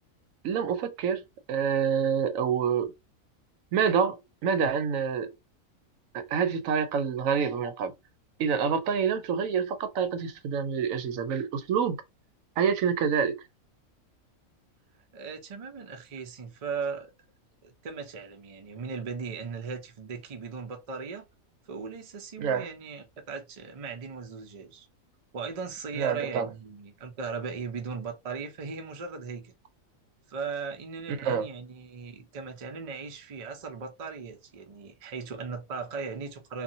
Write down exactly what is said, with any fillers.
لم أفكر آه، أو ماذا ماذا عن آه، هذه الطريقة الغريبة من قبل. إذا البطارية لم تغير فقط طريقة استخدامنا للأجهزة، بل أسلوب حياتنا كذلك. آه، تماما أخي ياسين. فكما تعلم يعني من البديهي أن الهاتف الذكي بدون بطارية فهو ليس سوى نعم. يعني قطعة معدن وزجاج. وأيضا السيارة نعم بالطبع. يعني الكهربائية بدون بطارية فهي مجرد هيكل. فإننا الآن نعم. يعني كما تعلم نعيش في عصر البطاريات، يعني حيث أن الطاقة يعني تقرر